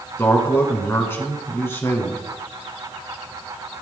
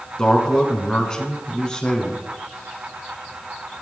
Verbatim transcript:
Dark web and merchant use Sailor.